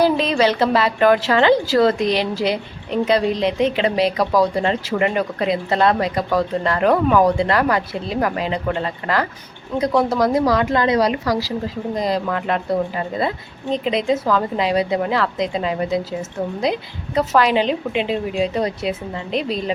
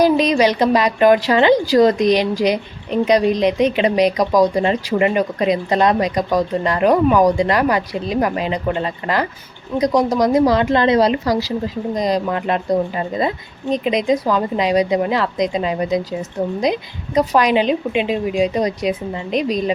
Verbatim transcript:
అండి welcome back to our channel Jyothi NJ. ఇంకా వీళ్ళైతే ఇక్కడ మేకప్ అవుతున్నారు. చూడండి ఒక్కొక్కరు ఎంతలా మేకప్ అవుతున్నారో. మా వదిన, మా చెల్లి, మా మేనకోడలు అక్కడ. ఇంకా కొంతమంది మాట్లాడే వాళ్ళు ఫంక్షన్కి వచ్చినప్పుడు ఇంకా మాట్లాడుతూ ఉంటారు కదా. ఇంక ఇక్కడైతే స్వామికి నైవేద్యం అని అత్త అయితే నైవేద్యం చేస్తుంది. ఇంకా ఫైనల్లీ పుట్టింటి వీడియో అయితే వచ్చేసిందండి. వీళ్ళ